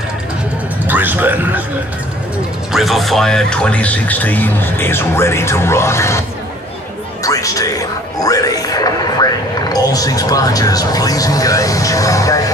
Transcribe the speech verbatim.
Brisbane. River Fire twenty sixteen is ready to rock. Bridge team, ready. All six barges, please engage.